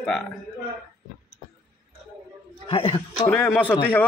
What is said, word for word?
はい、これもそってしょ。